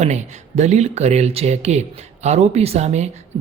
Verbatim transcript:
અને દલીલ કરેલ છે કે આરોપી સામે